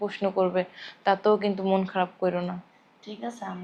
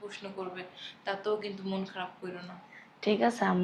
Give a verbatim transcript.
প্রশ্ন করবে, তাতেও কিন্তু মন খারাপ করো না। ঠিক আছে।